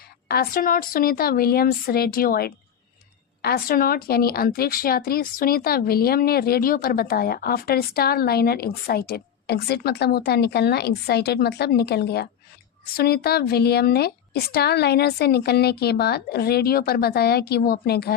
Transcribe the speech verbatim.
Astronaut Sunita Williams रेडियोइड। Astronaut यानी अंतरिक्ष यात्री सुनीता विलियम ने रेडियो पर बताया after star liner excited. Exit मतलब होता है निकलना, एक्साइटेड मतलब निकल गया। सुनीता विलियम ने स्टार लाइनर से निकलने के बाद रेडियो पर बताया कि वो अपने घर